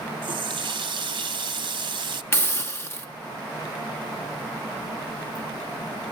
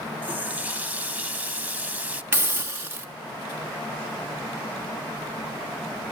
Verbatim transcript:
(no speech)